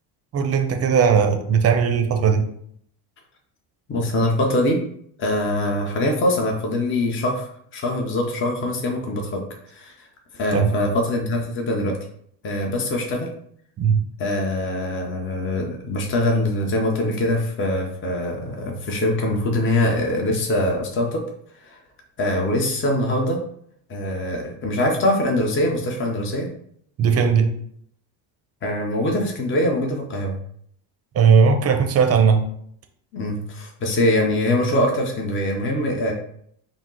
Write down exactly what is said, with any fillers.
قول لي انت كده، بتعمل ايه الفترة دي؟ بص انا الفتره دي آه حاليا خلاص انا فاضل لي شهر شهر بالظبط، شهر وخمس ايام ممكن بتخرج. آه طب. ففتره الامتحانات هتبدا دلوقتي. آه بس بشتغل. آه بشتغل زي ما قلت قبل كده في في في شركه المفروض ان هي لسه ستارت اب. آه ولسه النهارده. آه مش عارف تعرف الاندلسيه، مستشفى الاندلسيه. دي فين دي؟ آه موجوده في اسكندريه وموجوده في القاهره. آه، ممكن اكون سمعت عنها. مم. بس يعني هي مشهوره اكتر في اسكندريه. المهم